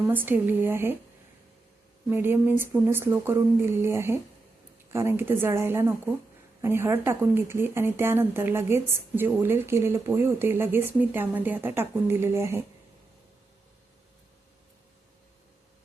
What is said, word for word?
Much ठेवलेली आहे. Medium means पूर्ण स्लो करून दिलेली आहे कारण की ते जळायला नको. आणि हळद टाकून घेतली आणि त्यानंतर लगेच जे ओले केलेले पोहे होते लगेच मी त्यामध्ये आता टाकून दिलेले आहे.